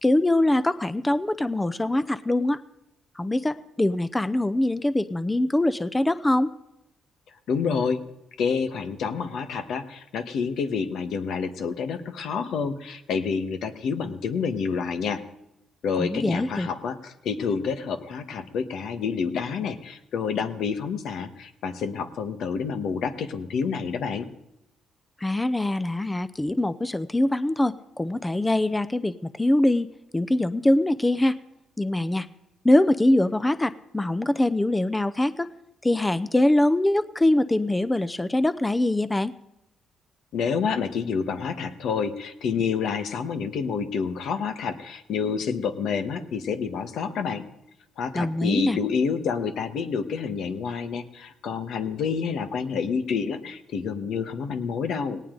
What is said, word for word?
kiểu như là, có khoảng trống ở trong hồ sơ hóa thạch luôn á. Không biết á, điều này có ảnh hưởng gì đến cái việc mà nghiên cứu lịch sử Trái Đất không? Đúng rồi, cái khoảng trống mà hóa thạch á, nó khiến cái việc mà dừng lại lịch sử Trái Đất nó khó hơn, tại vì người ta thiếu bằng chứng về nhiều loài nha. Rồi Cũng các nhà dễ khoa thiệt. học á, thì thường kết hợp hóa thạch với cả dữ liệu đá nè, rồi đồng vị phóng xạ và sinh học phân tử để mà bù đắp cái phần thiếu này đó bạn. Hóa ra là hả, chỉ một cái sự thiếu vắng thôi cũng có thể gây ra cái việc mà thiếu đi những cái dẫn chứng này kia ha. Nhưng mà nha, nếu mà chỉ dựa vào hóa thạch mà không có thêm dữ liệu nào khác á, thì hạn chế lớn nhất khi mà tìm hiểu về lịch sử Trái Đất là cái gì vậy bạn? Nếu á, mà chỉ dựa vào hóa thạch thôi thì nhiều loài sống ở những cái môi trường khó hóa thạch như sinh vật mềm á, thì sẽ bị bỏ sót đó bạn. Hóa thạch Đồng ý thì nè. chủ yếu cho người ta biết được cái hình dạng ngoài nè, còn hành vi hay là quan hệ di truyền á, thì gần như không có manh mối đâu.